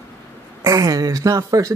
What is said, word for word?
And it's not first